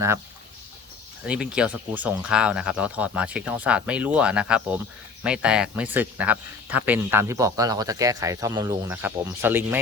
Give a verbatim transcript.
นะครับอันนี้เป็นเกลียวสกูส่งข้าวนะครับเราถอดมาเช็คทำความสะอาดไม่รั่วนะครับผมไม่แตกไม่สึกนะครับถ้าเป็นตามที่บอกก็เราก็จะแก้ไขซ่อมบำรุงนะครับผมสลิงไม่